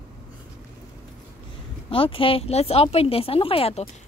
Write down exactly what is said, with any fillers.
Okay, let's open this. Ano kaya to?